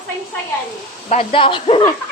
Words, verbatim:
Saysayan. Bada.